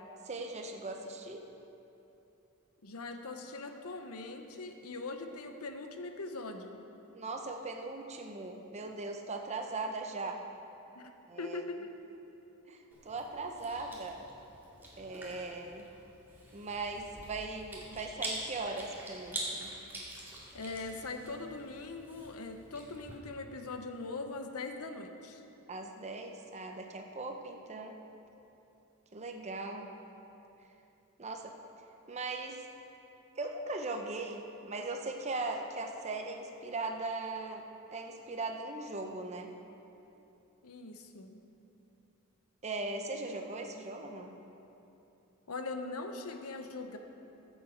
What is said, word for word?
Você já chegou a assistir? Já estou assistindo atualmente e hoje tem o penúltimo episódio. Nossa, é o penúltimo. Meu Deus, tô atrasada já. É... tô atrasada. É... Mas vai, vai sair que horas o penúltimo? É, sai todo domingo. É, todo domingo tem um episódio novo às dez da noite. Às dez? Ah, daqui a pouco então. Que legal. Nossa, mas eu nunca joguei, mas eu sei que a, que a série é inspirada, é inspirada em um jogo, né? Isso. É, você já jogou esse jogo, não? Olha, eu não cheguei a jogar.